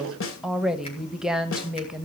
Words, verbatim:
already we began to make a